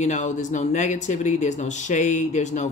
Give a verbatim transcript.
You know, there's no negativity, there's no shade, there's no